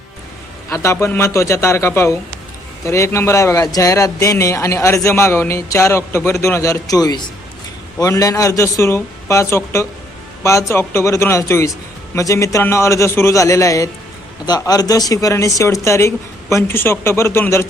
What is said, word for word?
आता आपण महत्त्वाच्या तारखा पाहू. तर एक नंबर आहे बघा, जाहिरात देणे आणि अर्ज मागवणे चार ऑक्टोबर दोन हजार चोवीस. ऑनलाईन अर्ज सुरू पाच ऑक्टो पाच ऑक्टोबर दोन हजार चोवीस. म्हणजे मित्रांनो अर्ज सुरू झालेले आहेत. आता अर्ज स्वीकारण्याची शेवटची तारीख पंचवीस ऑक्टोबर दोन हजार